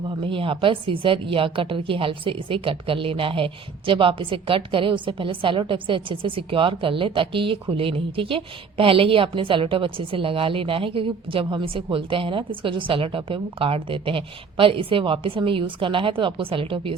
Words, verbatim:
हमें यहाँ पर सीजर या कटर की हेल्प से इसे कट कर लेना है। जब आप इसे कट करें उससे पहले सेलो टेप से अच्छे से सिक्योर कर ले ताकि ये खुले नहीं, ठीक है। पहले ही आपने सेलो टेप अच्छे से लगा लेना है क्योंकि जब हम इसे खोलते हैं ना तो इसका जो सेलो टेप है वो काट देते हैं, पर इसे वापस हमें यूज करना है तो आपको सेलो टेप यूज